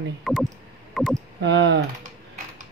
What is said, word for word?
nih. Ah,